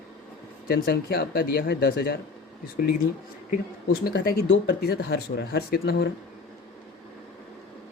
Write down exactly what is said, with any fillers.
जनसंख्या आपका दिया है दस हज़ार, इसको लिख दी, ठीक है। उसमें कहता है कि दो प्रतिशत हर्ष हो रहा है, हर्ष कितना हो रहा है,